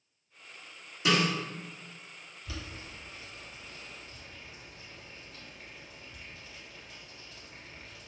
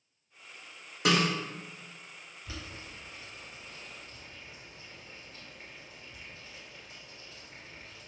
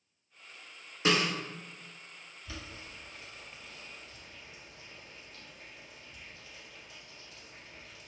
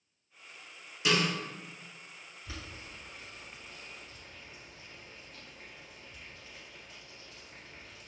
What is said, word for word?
(no speech)